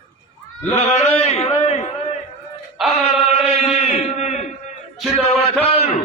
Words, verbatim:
لغړی هغه لغړی دی چې د وطن